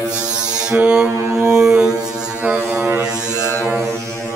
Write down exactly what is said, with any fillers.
So